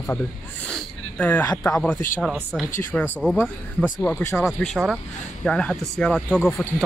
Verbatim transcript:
قبل حتى عبرة الشارع الصراحة شوية صعوبة، بس هو اكو شغلات بالشارع يعني حتى السيارات توقف